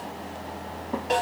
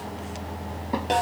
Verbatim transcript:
(no speech)